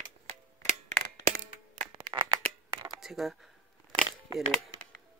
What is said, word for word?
제가 얘를